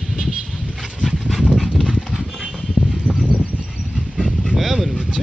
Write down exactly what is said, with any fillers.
গায়া মনে হচ্ছে